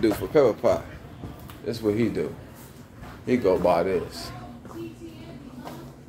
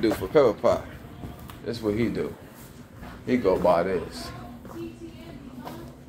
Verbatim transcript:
do for Pepper Pot. That's what he do. He go by this.